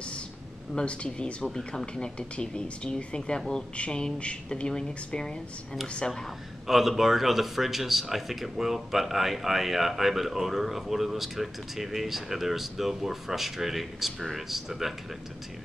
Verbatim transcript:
most T Vs will become connected T Vs. Do you think that will change the viewing experience, and if so, how? On the margin, on the fringes, I think it will, but I, I, uh, I'm an owner of one of those connected T Vs, and there's no more frustrating experience than that connected T V.